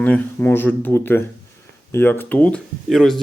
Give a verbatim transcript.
Вони можуть бути як тут і розділені.